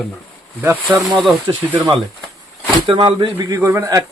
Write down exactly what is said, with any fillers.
ব্যবসার মজা হচ্ছে শীতের মালে। শীতের মাল বিক্রি করবেন এক